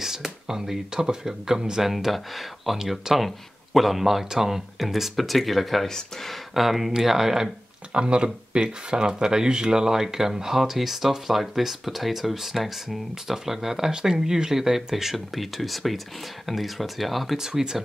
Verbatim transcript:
on the top of your gums and uh, on your tongue. Well, on my tongue in this particular case. Um, yeah, I, I, I'm not a big fan of that. I usually like um, hearty stuff like this, potato snacks and stuff like that. I think usually they, they shouldn't be too sweet, and these ones here are a bit sweeter.